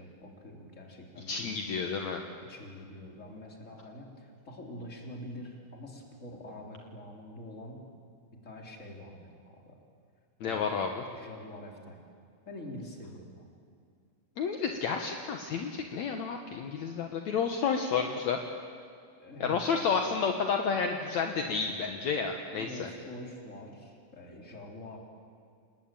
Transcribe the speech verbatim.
bakıyorum gerçekten. İçin gidiyor değil mi? İçin gidiyor. Ben mesela hani daha ulaşılabilir ama spor araba kıvamında olan bir tane şey var abi. Ne var abi? Jaguar F Type. Ben İngiliz seviyorum. İngiliz gerçekten sevecek ne yanı var ki? İngilizlerde bir Rolls Royce var güzel. Ya Rolls Royce aslında o kadar da yani güzel de değil bence ya. Neyse.